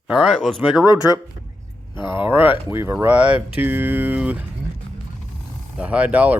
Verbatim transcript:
All right, let's make a road trip. All right, we've arrived to the High Dollar